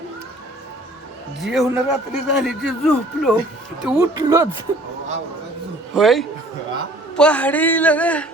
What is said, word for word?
जेवण रात्री झाली ते झोपलो ते उठलोच होय पहाडीला